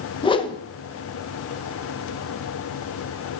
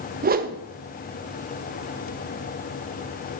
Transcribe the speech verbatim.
(no speech)